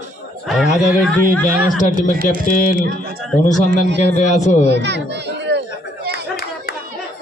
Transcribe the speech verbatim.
হাজারের দুই গ্যাংস্টার টিমের ক্যাপ্টেন অনুসন্ধান কেন্দ্রে আছো।